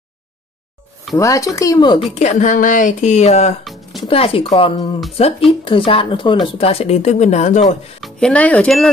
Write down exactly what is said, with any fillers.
Và trước khi mở cái kiện hàng này thì uh, chúng ta chỉ còn rất ít thời gian nữa thôi là chúng ta sẽ đến Tết Nguyên đán rồi. Hiện nay ở trên